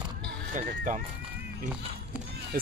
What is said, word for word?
как там